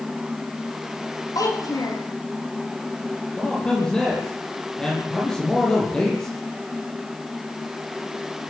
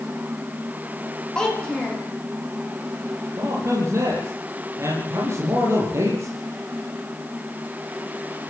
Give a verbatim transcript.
Oh, comes next. And probably some more little dates.